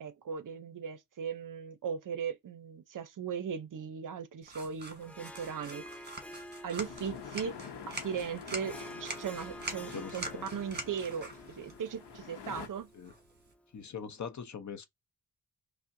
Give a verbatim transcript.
ecco, de diverse, mhmm, opere, mhmm, sia sue che di altri suoi contemporanei. Agli Uffizi, a Firenze, c c'è una c'è un c'è un piano intero, e te ci ci sei stato? Sì, ci sono stato, ci ho mess